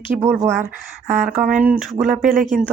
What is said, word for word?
কি বলবো আর আর কমেন্টগুলো পেলে কিন্তু